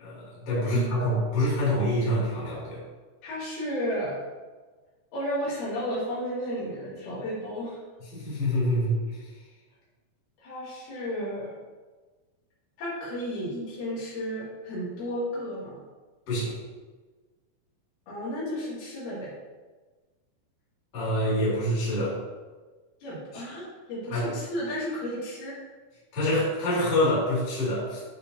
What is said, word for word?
但不是传统不是传统意义上的调料，对。它是，哦，让我想到了方便面里面的调味包。它是，它可以一天吃很多个吗？不行。哦，那就是吃的呗。呃，也不是吃的。也不啊，也不是它吃的，但是可以吃。它是它是喝的，不是吃的。